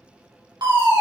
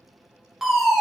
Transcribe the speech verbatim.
(no speech)